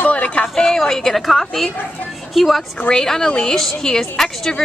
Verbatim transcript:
at a cafe while you get a coffee. He walks great on a leash. He is extroverted.